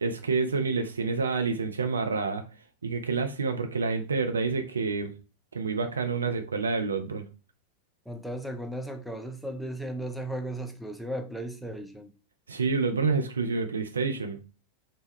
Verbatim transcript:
es que Sony les tiene esa licencia amarrada y que qué lástima porque la gente de verdad dice que, que muy bacano una secuela de Bloodborne. Entonces, según eso que vos estás diciendo, ese juego es exclusivo de PlayStation. Sí, Bloodborne es exclusivo de PlayStation.